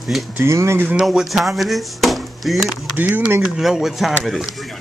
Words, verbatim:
Do you, do you niggas know what time it is? Do you do you niggas know what time it is?